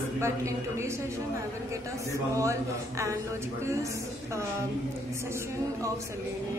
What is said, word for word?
But in today's session, I will get a small and logical um, session of Selenium.